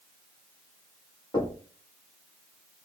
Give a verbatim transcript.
(no speech)